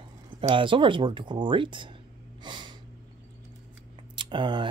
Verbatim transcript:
Uh, so far it's worked great. Uh,